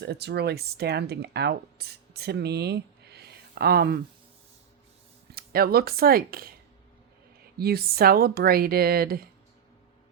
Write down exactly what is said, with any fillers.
it's really standing out to me. Um, it looks like you celebrated